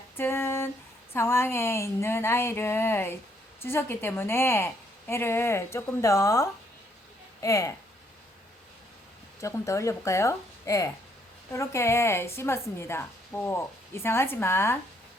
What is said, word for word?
같은 상황에 있는 아이를 주셨기 때문에 애를 조금 더 예, 조금 더 올려볼까요? 예, 이렇게 심었습니다. 뭐 이상하지만